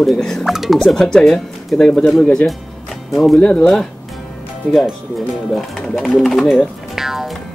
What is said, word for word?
Udah guys, bisa baca ya. Kita baca dulu guys ya. Nama mobilnya adalah ini guys. Aduh, ini ada ada embun bunnya ya.